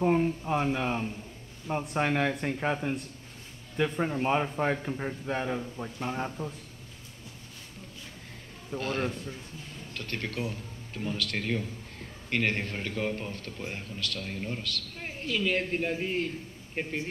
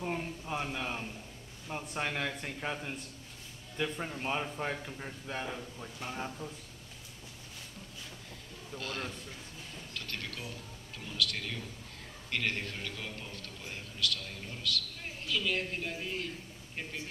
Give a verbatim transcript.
On, on um, Mount Sinai at Saint Catherine's different or modified compared to that of like Mount Athos? The order of service? Το τυπικό του μοναστηριού είναι διαφορετικό από αυτό που έχουν στα Ινώρας. Είναι δηλαδή επειδή